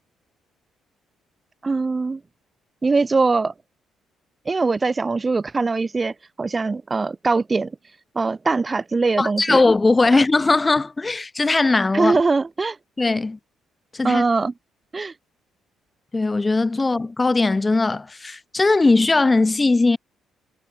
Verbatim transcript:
嗯，你会做？因为我在小红书有看到一些好像呃糕点、呃蛋挞之类的东这个西。我不会，这太难了。对，这太，嗯对，我觉得做糕点真的，真的你需要很细心。